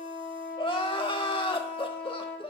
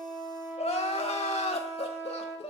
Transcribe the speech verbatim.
(no speech)